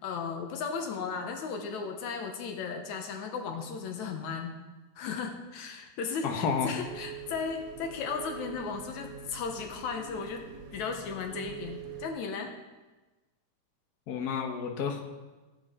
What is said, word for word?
呃，我不知道为什么啦，但是我觉得我在我自己的家乡那个网速真是很慢，可是在哦，在在 K L 这边的网速就超级快，所以我就比较喜欢这一边。像你呢？我嘛，我的